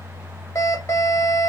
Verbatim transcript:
(no speech)